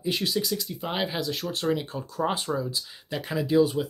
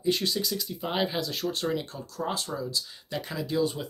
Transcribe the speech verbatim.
Issue six sixty-five has a short story in it called Crossroads that kind of deals with